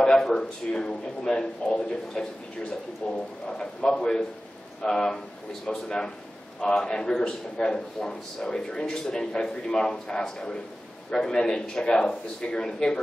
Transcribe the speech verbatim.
effort to implement all the different types of features that people uh, have come up with, um, at least most of them, uh, and rigorously compare the performance. So if you're interested in any kind of three D modeling task, I would recommend that you check out this figure in the paper.